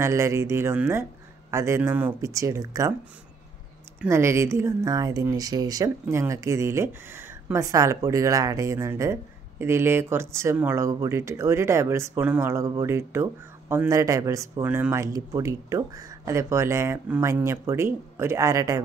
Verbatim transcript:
നല്ല രീതിയിലൊന്ന് അതൊന്ന് മൂപ്പിച്ചെടുക്കാം. നല്ല രീതിയിലൊന്ന് ആയതിന് ശേഷം ഞങ്ങൾക്ക് ഇതിൽ മസാലപ്പൊടികൾ ആഡ് ചെയ്യുന്നുണ്ട്. ഇതിൽ കുറച്ച് മുളക് പൊടി ഇട്ട് ഒരു ടേബിൾ സ്പൂൺ മുളക് പൊടി ഇട്ടു, ഒന്നര ടേബിൾ സ്പൂണ് മല്ലിപ്പൊടി ഇട്ടു, അതേപോലെ മഞ്ഞൾപ്പൊടി ഒരു അര ടേബിൾ